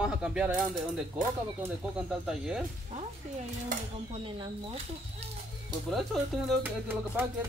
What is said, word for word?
Vamos a cambiar allá donde, donde Coca, porque donde Coca está el taller. Ah, sí, ahí es donde componen las motos. Pues por eso, esto es lo, que, lo que pasa que